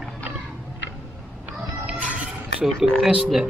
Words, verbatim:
So to test that,